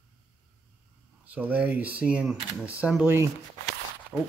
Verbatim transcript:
So there you're seeing an assembly. Oh,